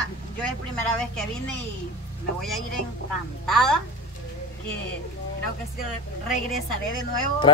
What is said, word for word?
Yo es primera vez que vine y me voy a ir encantada, que creo que sí regresaré de nuevo.